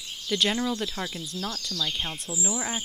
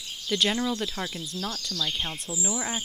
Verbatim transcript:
The general that hearkens not to my counsel, nor acts